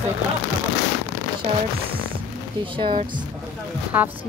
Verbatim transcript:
shirts, t-shirts, half sleeve